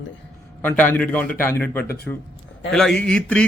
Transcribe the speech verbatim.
Tangent కావాలంటే tangent పెట్టచ్చు. ఇలా ఈ త్రీ